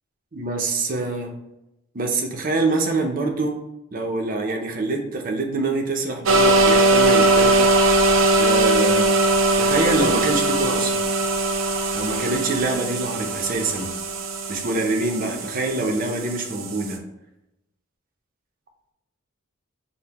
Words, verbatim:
بس بس تخيل مثلا برضو لو لا يعني خليت خليت دماغي تسرح بشكل قبل الكافي. لو تخيل لو ما كانش في كورة أصلا، لو ما كانتش اللعبة دي ظهرت أساسا، مش مدربين بقى، تخيل لو اللعبة دي مش موجودة.